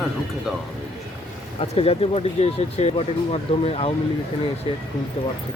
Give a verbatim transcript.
দুঃখিত। আজকে জাতীয় পার্টি যে এসেছে পার্টির মাধ্যমে আওয়ামী লীগ এখানে এসে খুলতে পারছে।